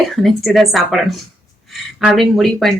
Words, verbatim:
next தான் சாப்பிடணும் அப்படின்னு முடிவு பண்ணி